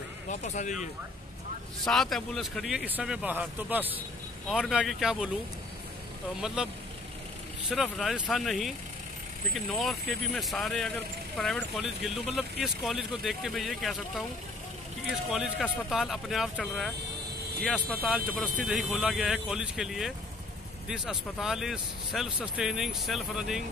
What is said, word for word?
वापस आ जाइए। सात एम्बुलेंस खड़ी है इस समय बाहर। तो बस और मैं आगे क्या बोलूँ, मतलब सिर्फ राजस्थान नहीं लेकिन नॉर्थ के भी मैं सारे अगर प्राइवेट कॉलेज गिन लूँ, मतलब इस कॉलेज को देख के मैं ये कह सकता हूँ कि इस कॉलेज का अस्पताल अपने आप चल रहा है। ये अस्पताल जबरदस्ती नहीं खोला गया है कॉलेज के लिए। दिस अस्पताल is self sustaining, self running.